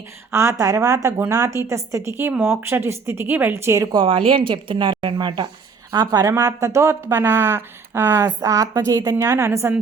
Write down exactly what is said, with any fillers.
ఆ తర్వాత గుణాతీత స్థితికి మోక్ష స్థితికి వెళ్ళి చేరుకోవాలి అని చెప్తున్నారు అనమాట. ఆ పరమాత్మతో మన ఆత్మ చైతన్యాన్ని అనుసంధానం